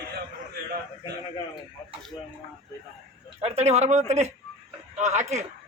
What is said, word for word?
ತಡಿ ಹೊರಗೆ ತಡಿ ಹಾಕಿ